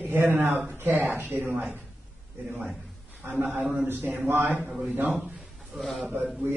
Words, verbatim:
handing out the cash they didn't like. They didn't like. I'm not, I don't understand why. I really don't. Uh, but we